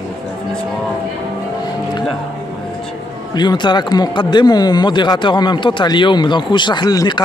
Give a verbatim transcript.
الحمد لله. اليوم انت راك مقدم وموديراتور او ميم طون تاع اليوم، دونك واش راح النقاط